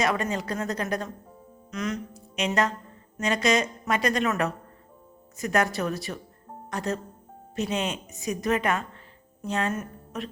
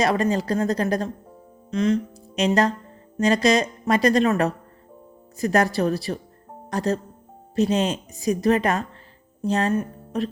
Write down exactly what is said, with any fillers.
അവിടെ നിൽക്കുന്നത് കണ്ടതും എന്താ നിനക്ക് മറ്റെന്തെങ്കിലും ഉണ്ടോ സിദ്ധാർത്ഥ് ചോദിച്ചു. അത് പിന്നെ സിദ്ധുവേട്ടാ, ഞാൻ